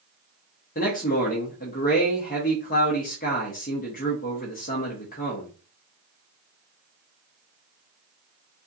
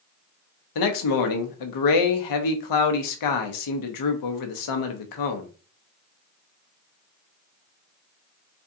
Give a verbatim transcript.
The next morning a gray, heavy, cloudy sky seemed to droop over the summit of the cone.